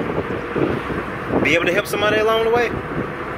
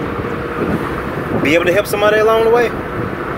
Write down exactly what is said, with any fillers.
Be able to help somebody along the way.